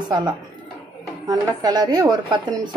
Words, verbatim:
மசாலா நல்லா கிளறி ஒரு பத்து நிமிஷம்